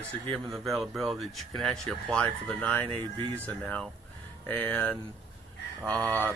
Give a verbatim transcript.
So given the availability that you can actually apply for the nine A visa now, and uh,